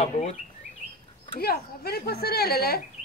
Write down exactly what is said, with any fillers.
Ia, a venit păsărelele.